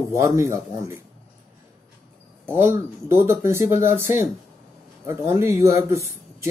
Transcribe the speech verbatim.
warming up only. Although the principles are same, but only you have to